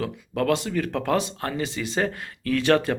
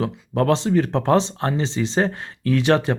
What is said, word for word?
Babası bir papaz, annesi ise icat yapan